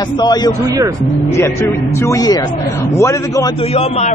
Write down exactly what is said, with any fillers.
I saw you two years. Yeah, two two years. What is it going through your mind?